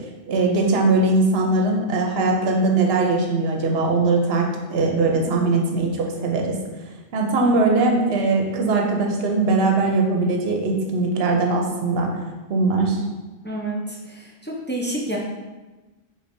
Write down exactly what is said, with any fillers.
Eee, geçen böyle insanların, eee, hayatlarında neler yaşanıyor acaba? Onları tak eee, böyle tahmin etmeyi çok severiz. Yani tam böyle, eee, kız arkadaşların beraber yapabileceği etkinliklerden aslında bunlar. Evet. Çok değişik ya